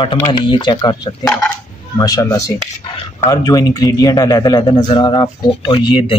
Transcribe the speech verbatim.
Cut हमारी ये check कर सकते हैं आप माशाल्लाह से। हर जो इंग्रेडिएंट अलग अलग नज़र आ रहा है आपको। और ये